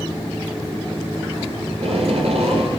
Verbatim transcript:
(no speech)